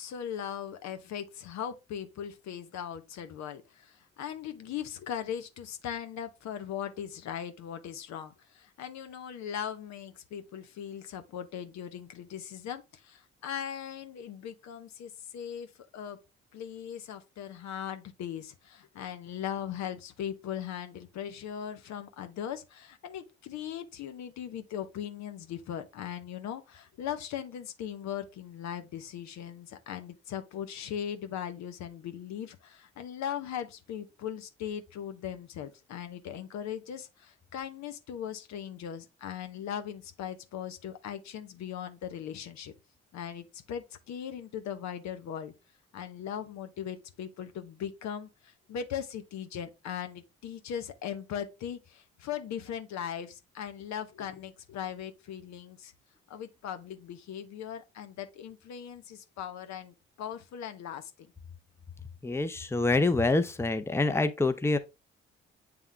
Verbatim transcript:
So, love affects how people face the outside world, and it gives courage to stand up for what is right, what is wrong. And you know, love makes people feel supported during criticism, and it becomes a safe uh, place after hard days. And love helps people handle pressure from others, and it creates unity with opinions differ. And you know, love strengthens teamwork in life decisions, and it supports shared values and belief. And love helps people stay true themselves, and it encourages kindness towards strangers. And love inspires positive actions beyond the relationship, and it spreads care into the wider world. And love motivates people to become better citizen, and it teaches empathy for different lives. And love connects private feelings uh, with public behavior, and that influence is power and powerful and lasting. Yes, very well said, and I totally